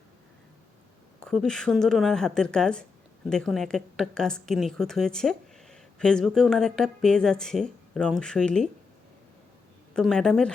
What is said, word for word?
খুবই সুন্দর ওনার হাতের কাজ, দেখুন এক একটা কাজ কি নিখুঁত হয়েছে। ফেসবুকে ওনার একটা পেজ আছে রংশৈলী, তো ম্যাডামের